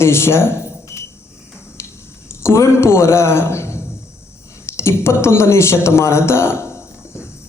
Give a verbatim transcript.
ದೇಶ ಕುವೆಂಪು ಅವರ ಇಪ್ಪತ್ತೊಂದನೇ ಶತಮಾನದ